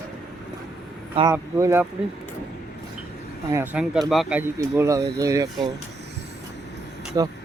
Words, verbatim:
આ ગોલ આપણી અહીંયા શંકર બાકાજી की બોલાવે જોઈએ તો તો